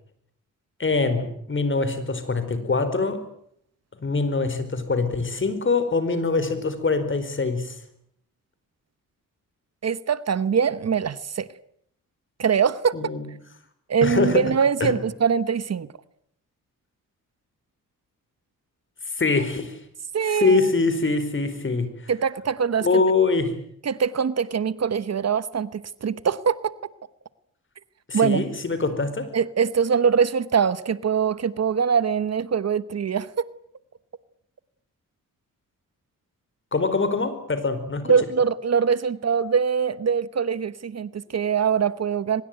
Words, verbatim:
¿En mil novecientos cuarenta y cuatro, mil novecientos cuarenta y cinco o mil novecientos cuarenta y seis? Esta también me la sé, creo. Mm. En mil novecientos cuarenta y cinco. Sí, sí, Sí. sí, sí, sí, sí. ¿Qué te, te acuerdas que te, Uy, que te conté que mi colegio era bastante estricto? Bueno, sí, sí me contaste. e- estos son los resultados que puedo, que puedo ganar en el juego de trivia. ¿Cómo, cómo, cómo? Perdón, no Los, escuché. los- los resultados de, del colegio exigentes que ahora puedo ganar.